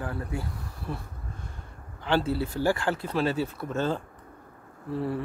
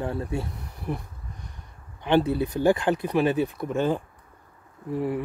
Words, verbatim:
عندي اللي في اللكحل كيف مناديل في الكبر هذا.